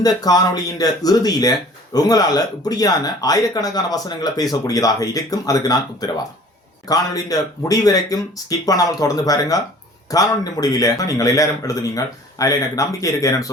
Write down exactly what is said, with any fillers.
இந்த காணொளியின் இறுதியில உங்களால இப்படியான ஆயிரக்கணக்கான வசனங்களை பேசக்கூடியதாக இருக்கும். அதுக்கு நான் உத்தரவாதம். காணொளியின் முடிவு வரைக்கும் ஸ்கிப் பண்ணாமல் தொடர்ந்து பாருங்க. காணொலியின் முடிவில நீங்கள் எல்லாரும் எழுதுவீங்க. அதுல எனக்கு நம்பிக்கை இருக்கு.